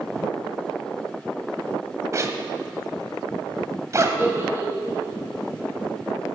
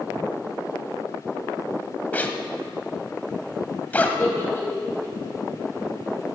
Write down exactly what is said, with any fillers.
(no speech)